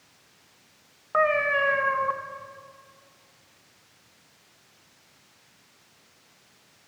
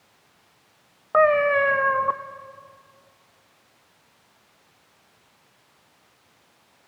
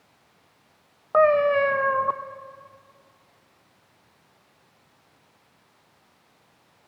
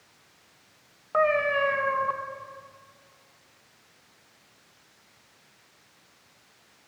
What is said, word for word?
(no speech)